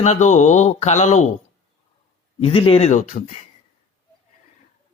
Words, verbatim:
కలలో ఇది లేనిది అవుతుంది.